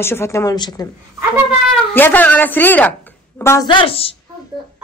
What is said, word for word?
شوف هتنام ولا مش هتنام؟ يلا على سريرك، ما بهزرش.